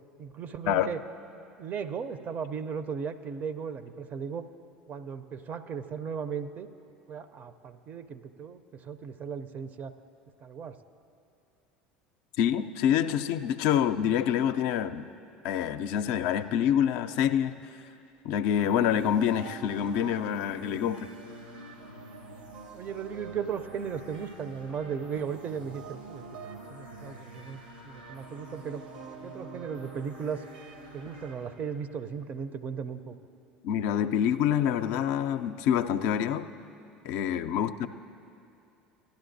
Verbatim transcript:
Incluso creo Claro. que Lego, estaba viendo el otro día que Lego, la empresa Lego, cuando empezó a crecer nuevamente, fue a, a partir de que empezó, empezó a utilizar la licencia de Star Wars. Sí, sí, de hecho sí. De hecho, diría que Lego tiene eh, licencia de varias películas, series, ya que, bueno, le conviene, le conviene para que le compre. Oye, Rodrigo, ¿y qué otros géneros te gustan? Además de, digo, ahorita ya me dijiste este, los que más te gustan, pero ¿qué otros géneros de películas te gustan o las que hayas visto recientemente? Cuéntame un poco. Mira, de películas, la verdad, soy bastante variado. Eh, me gusta.